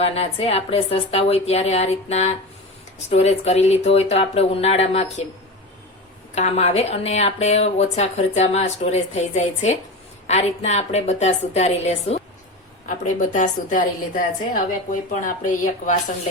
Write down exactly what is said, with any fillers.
છે આપણે સસ્તા હોય ત્યારે આ રીતના સ્ટોરેજ કરી લીધો હોય તો આપણે ઉનાળામાં કામ આવે અને આપણે ઓછા ખર્ચામાં સ્ટોરેજ થઈ જાય છે. આ રીતના આપણે બધા સુધારી લેશું. આપણે બધા સુધારી લીધા છે. હવે કોઈ પણ આપણે એક વાસણ